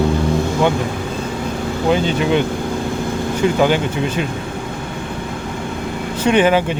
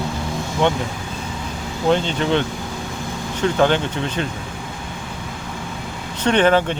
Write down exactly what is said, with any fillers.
왔네. 와인이 저거 수리 다 된 거 저거 수리 수리해놓은 거니까